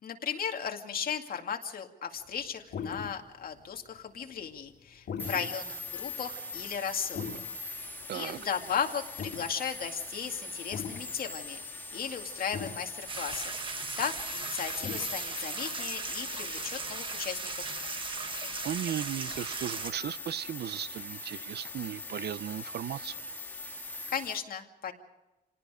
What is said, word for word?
Например, размещая информацию о встречах на а, досках объявлений, в районных группах или рассылках. И Так. вдобавок приглашая гостей с интересными темами или устраивая мастер-классы. Так инициатива станет заметнее и привлечет новых участников. Понятненько. Что ж, большое спасибо за столь интересную и полезную информацию. Конечно,